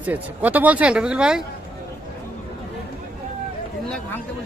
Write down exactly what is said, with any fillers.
কত বলছেন রফিকুল ভাই? তিন লাখ ভাঙতে